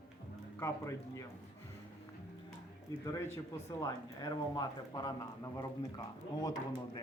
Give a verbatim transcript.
Капродієм. І, до речі, посилання Ерва Мате Парана на виробника. От воно де.